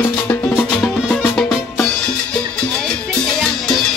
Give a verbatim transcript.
(no speech)